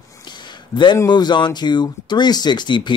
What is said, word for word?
Then moves on to three sixty p.